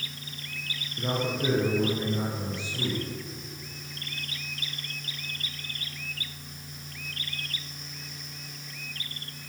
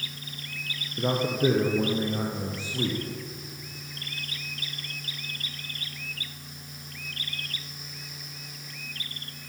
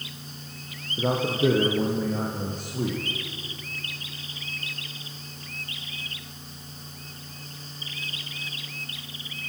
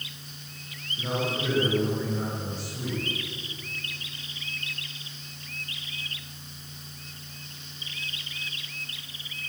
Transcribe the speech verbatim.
Without the bitter would it not been sweet.